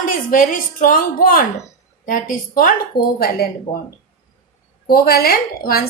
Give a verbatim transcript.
is very strong bond. That is called covalent bond. Covalent, once